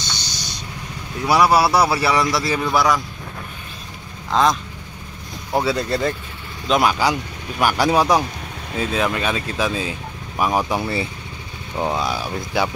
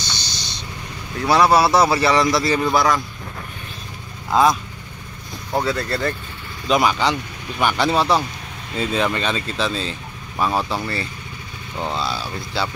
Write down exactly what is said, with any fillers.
Gimana Bang Oto perjalanan tadi ngambil barang? Ah, oh gedek-gedek. Udah makan? Habis makan nih Otong. Ini dia mekanik kita nih, Bang Otong nih. Oh, habis capek.